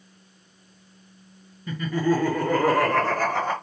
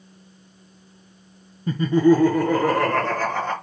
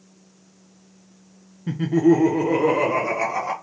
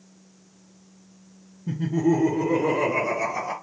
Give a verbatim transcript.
(no speech)